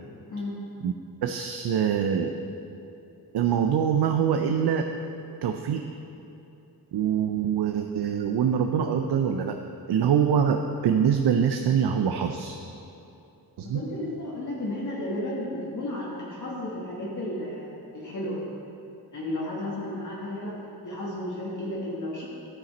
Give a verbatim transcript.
بس آه، الموضوع ما هو إلا توفيق و... وإن ربنا أراد ده ولا لأ، اللي هو بالنسبة لناس تانية هو حظ. كنت لسه هاقول لك إن إحنا غالبًا بنقول ع الحظ في الحاجات ال الحلوة، يعني لو حد مثلًا محقق حاجة حلوة، يا حظه ومش عارف إيه، لكن لو ش